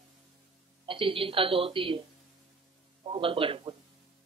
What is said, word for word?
ऐसी चिंता जो होती है वो गड़बड़ है।